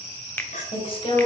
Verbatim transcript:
Like still